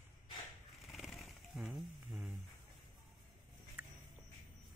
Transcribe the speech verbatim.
Mm-hmm.